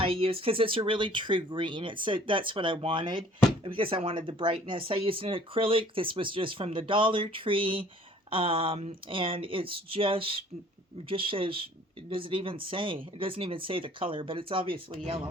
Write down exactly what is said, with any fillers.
I use, because it's a really true green. It's a, that's what I wanted, because I wanted the brightness. I used an acrylic. This was just from the Dollar Tree, um, and it's just, just says, does it even say? It doesn't even say the color, but it's obviously yellow.